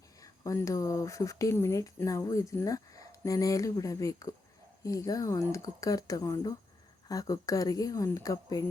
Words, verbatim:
ಒಂದು fifteen minute ನಾವು ಇದನ್ನು ನೆನೆಯಲು ಬಿಡಬೇಕು. ಈಗ ಒಂದು ಕುಕ್ಕರ್ ತಗೊಂಡು ಆ ಕುಕ್ಕರಿಗೆ ಒಂದು ಕಪ್ ಎಣ್ಣೆ